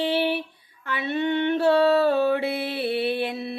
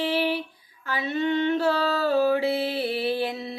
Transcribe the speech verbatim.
அன்போடு என்னை